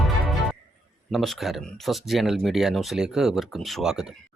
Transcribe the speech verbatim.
നമസ്കാരം. First journal media ന്യൂസിലേക്ക് ഏവർക്കും സ്വാഗതം.